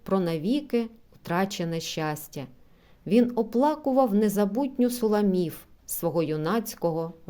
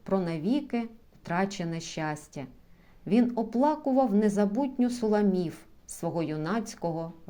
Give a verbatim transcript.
про навіки втрачене щастя. Він оплакував незабутню Суламіф, свого юнацького